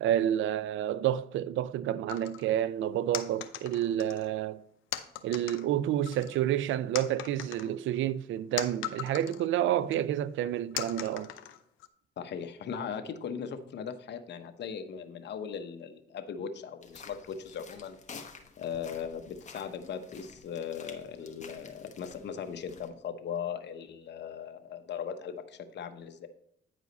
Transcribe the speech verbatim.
الضغط ضغط الدم عندك كام، نبضاتك، الاوتو ساتوريشن اللي هو تركيز الاكسجين في الدم، الحاجات دي كلها اه في اجهزه بتعمل الكلام ده. اه صحيح، احنا اكيد كلنا شفنا ده في حياتنا، يعني هتلاقي من- من اول ال- الابل ووتش او السمارت ووتشز عموما آه، بتساعدك بقى تقيس آه، ال- مثلا مثلا مشيت كام خطوه، ال- آه، ضربات قلبك شكلها عامل ازاي.